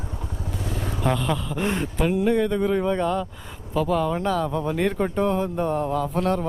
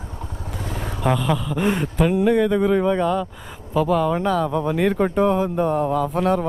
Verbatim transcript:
ತಣ್ಣಗೈತೆ ಗುರು ಇವಾಗ. ಪಾಪ ಅವಣ್ಣ ಪಾಪ ನೀರು ಕೊಟ್ಟು ಒಂದು ಹಾಫ್ ಆನ್ ಅವರ್